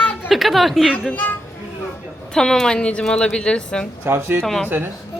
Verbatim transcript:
Ne kadar yedin? Tamam anneciğim alabilirsin. Tavsiye ettin tamam. Seni.